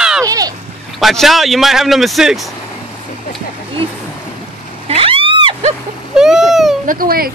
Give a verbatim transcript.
Get it. Watch out, you might have number six. Look away.